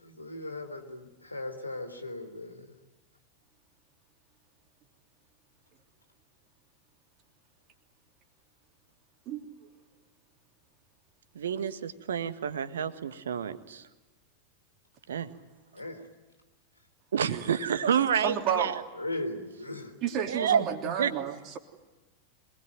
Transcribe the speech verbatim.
So you have at the halftime show, man. Venus is paying for her health insurance. Dang. Right. Talk about, you said she was on Moderna. So